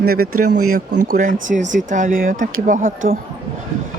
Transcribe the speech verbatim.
не витримує конкуренції з Італією. Так і багато